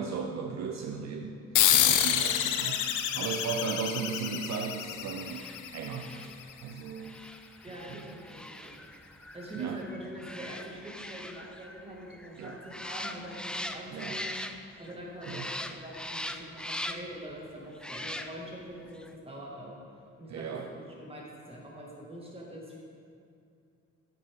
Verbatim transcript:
ist auch über Blödsinn reden. Aber es braucht dann doch so ein bisschen Zeit, dass es dann enger wird. Ja, also wie gesagt, wenn das der erste Schnittstelle gemacht werden kann, dann klappt es haben oder also dann kann man sich vielleicht oder was dann auch eine Freundschaft wird, das dauert auch. Und ja. Ich meine, es ist einfach, weil es eine Großstadt ist.